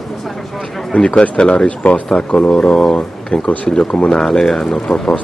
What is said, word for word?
Quindi questa è la risposta a coloro che in Consiglio Comunale hanno proposto